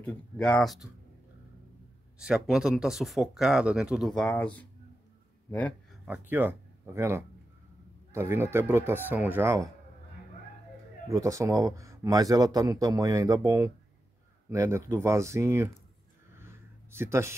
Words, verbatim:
gasto, se a planta não está sufocada dentro do vaso, né? Aqui, ó, tá vendo? Tá vindo até brotação já, ó. Brotação nova, mas ela tá num tamanho ainda bom, né? Dentro do vasinho. Se tá